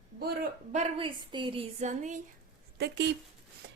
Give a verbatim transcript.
барвистий різаний, такий